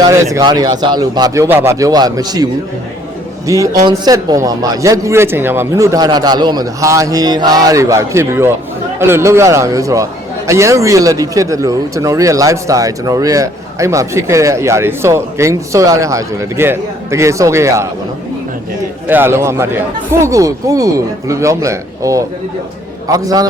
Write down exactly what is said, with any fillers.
ရတဲ့စကားတွေအစားလို့ဗာပြောပါဗာပြောပါမရှိဘူးဒီ on set ပေါ်မှာမှရိုက်ကူးတဲ့ချိန်ကျမှမင်းတို့ဒါဒါဒါလို့မှဟာဟင်းဟာတွေပါဖြစ်ပြီးတော့အဲ့လိုလောက်ရတာမျိုးဆိုတော့အရင် reality ဖြစ်တယ်လို့ကျွန်တော်တို့ရဲ့ lifestyle ကျွန်တော်တို့ရဲ့အဲ့မှာဖြစ်ခဲ့တဲ့အရာတွေ so game ဆော့ရတဲ့ဟာဆိုလည်းတကယ်တကယ်ဆော့ခဲ့ရတာပေါ့နော်အဲ့ဒါလုံးဝအမှတ်တရကိုကိုကိုကိုဘယ်လိုပြောမလဲဟိုအားကစား